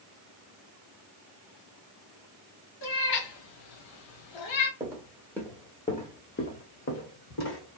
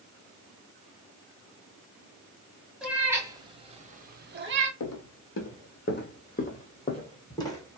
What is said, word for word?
(no speech)